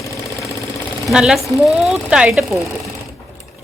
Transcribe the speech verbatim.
നല്ല സ്മൂത്തായിട്ട് പോകും.